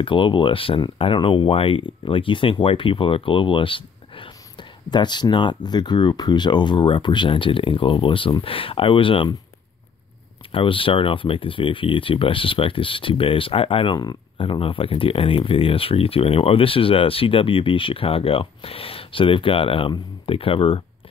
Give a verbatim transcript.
globalists, and I don't know why, like, you think white people are globalists. That's not the group who's overrepresented in globalism. I was, um, I was starting off to make this video for YouTube, but I suspect this is too base. I, I don't, I don't know if I can do any videos for YouTube anymore. Oh, this is uh, C W B Chicago. So they've got, um, they cover